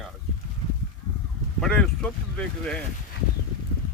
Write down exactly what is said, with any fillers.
बड़े स्वच्छ देख रहे हैं।